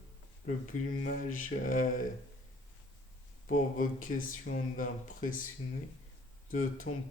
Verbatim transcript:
Le plumage a pour vocation d'impressionner, d'autant